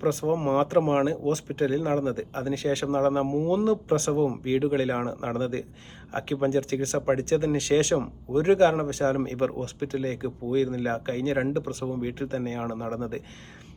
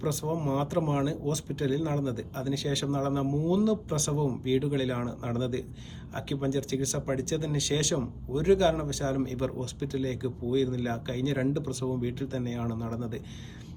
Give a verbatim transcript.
പ്രസവം മാത്രമാണ് ഹോസ്പിറ്റലിൽ നടന്നത്. അതിനുശേഷം നടന്ന മൂന്ന് പ്രസവവും വീടുകളിലാണ് നടന്നത്. അക്യുപഞ്ചർ ചികിത്സ പഠിച്ചതിന് ശേഷം ഒരു കാരണവശാലും ഇവർ ഹോസ്പിറ്റലിലേക്ക് പോയിരുന്നില്ല. കഴിഞ്ഞ രണ്ട് പ്രസവവും വീട്ടിൽ തന്നെയാണ് നടന്നത്.